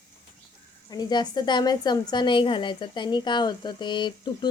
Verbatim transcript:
आणि जास्त त्यामध्ये चमचा नाही घालायचा, त्यांनी काय होतं ते तुटून